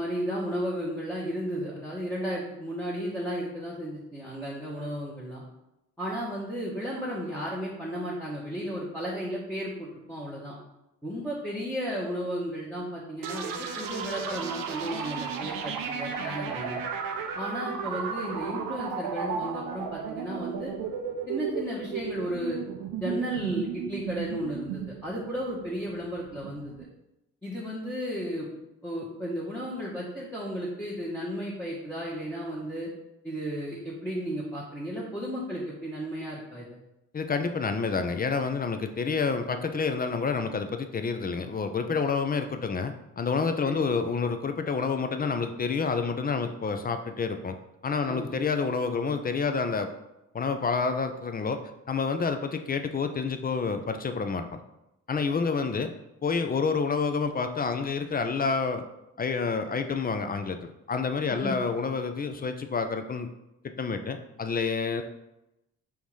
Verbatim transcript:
மாரி தான் உணவகங்கள்லாம் இருந்தது. அதாவது இரண்டாயிரத்துக்கு முன்னாடி இதெல்லாம் இருக்க தான் செஞ்சுச்சு. அங்கங்க உணவகங்கள்லாம். ஆனா வந்து விளம்பரம் யாருமே பண்ண மாட்டாங்க. வெளியில ஒரு பலகையில பேர் போட்டிருக்கும் அவ்வளோதான். ரொம்ப பெரிய உணவகங்கள் தான் பார்த்தீங்கன்னா, வந்து கொஞ்சம் விளம்பரம்லாம் பண்ணுவாங்க இந்த தொலைக்காட்சியில, சேனல்கள்ல. ஆனா இப்ப வந்து இந்த இன்ஃப்ளூயன்சர்கள்னு வந்த அப்புறம் பார்த்தீங்கன்னா வந்து, சின்ன சின்ன விஷயங்கள் ஒரு ஜன்னல் இட்லி கடைன்னு ஒண்ணு இருந்தது. அது கூட ஒரு பெரிய விளம்பரத்தில வந்தது. இது வந்து இப்போ இப்ப இந்த உணவகங்கள் வச்சிருக்கவங்களுக்கு இது நன்மை பயக்குதா? இல்லைன்னா வந்து இது எப்படின்னு நீங்க பார்க்குறீங்க? இல்ல பொதுமக்களுக்கு எப்படி நன்மையா இருக்கா இது? இது கண்டிப்பா நன்மைதாங்க. ஏன்னா வந்து நம்மளுக்கு தெரிய பக்கத்திலேயே இருந்தாலும் கூட நமக்கு அத பத்தி தெரியறதில்லைங்க. ஒரு குறிப்பிட்ட உணவகமே இருக்கட்டுங்க. அந்த உணவகத்தில வந்து ஒரு ஒரு குறிப்பிட்ட உணவு மட்டும் தான் நம்மளுக்கு தெரியும். அது மட்டும் தான் நமக்கு இப்ப சாப்பிட்டுட்டே இருப்போம். ஆனா நமக்கு தெரியாத உணவகமும், தெரியாத அந்த உணவு பதார்த்தங்களோ, நம்ம வந்து அத பத்தி கேட்டுக்கவோ, தெரிஞ்சுக்கவோ பரிச்சயப்பட மாட்டோம். ஆனா இவங்க வந்து போய் ஒரு ஒரு உணவகமா பார்த்து அங்க இருக்கிற எல்லா ஐ ஐட்டம்பாங்க ஆங்கிலத்தில. அந்த மாரி எல்லா ம். உணவகத்தையும் சுவைச்சு பார்க்கறக்குன்னு திட்டமிட்டு, அதில